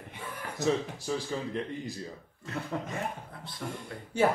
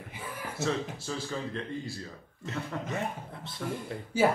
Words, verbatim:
so, so it's going to get easier. Yeah, absolutely. Yeah.